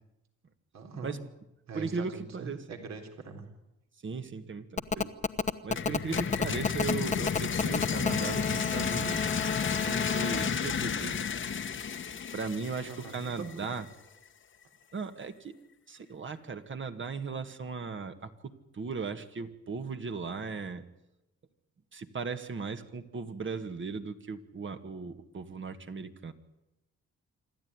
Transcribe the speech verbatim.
Mas, é, por incrível que pareça... É grande pra mim. Sim, sim, tem muita coisa. Mas, por incrível que pareça, eu, eu prefiro o Canadá. Pra mim, eu acho que o Canadá... Não, é que, sei lá, cara, o Canadá, em relação à, à cultura, eu acho que o povo de lá é... se parece mais com o povo brasileiro do que o, o, o povo norte-americano.